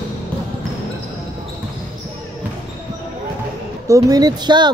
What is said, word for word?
Two minutes siya.